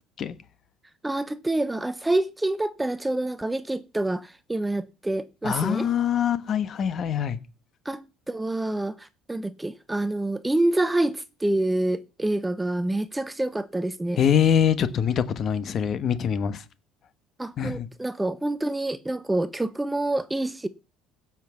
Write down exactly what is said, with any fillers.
け？あー、例えば、あ、最近だったらちょうどなんかウィキッドが今やってますね。ああー、はいはいはいはい。あとは、なんだっけ、あの、イン・ザ・ハイツっていう映画がめちゃくちゃ良かったですね。ええー、ちょっと見たことないんで、それ見てみます。あ、ほん、なんか本当になんか曲もいいし、